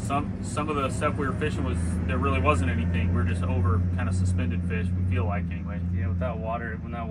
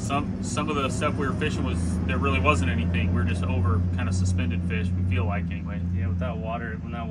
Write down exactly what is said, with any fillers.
Some some of the stuff we were fishing was, there really wasn't anything. We were just over kind of suspended fish, we feel like anyway. Yeah, with that water, when that